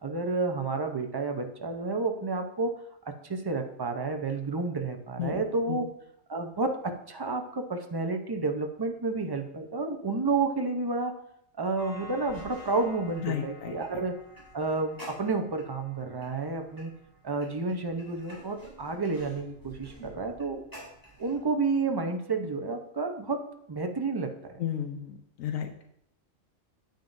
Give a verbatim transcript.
अगर हमारा बेटा या बच्चा जो है वो अपने आप को अच्छे से रख पा रहा है, वेल ग्रूम्ड रह पा रहा है, हुँ, तो वो हुँ। अ, बहुत अच्छा आपका पर्सनैलिटी डेवलपमेंट में भी हेल्प करता है और उन लोगों के लिए भी बड़ा अ, होता है ना, बड़ा प्राउड मोमेंट होता है राइट, कि राइट, यार राइट। अ, अपने ऊपर काम कर रहा है, अपनी अ, जीवन शैली को जो है बहुत आगे ले जाने की कोशिश कर रहा है, तो उनको भी ये माइंडसेट जो है आपका बहुत बेहतरीन लगता है। हुँ, राइट।